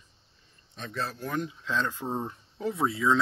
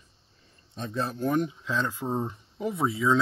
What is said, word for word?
I've got one, had it for over a year now.